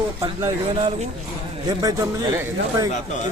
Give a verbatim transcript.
పద్నాలుగు ఇరవై నాలుగు డెబ్బై తొమ్మిది ముప్పై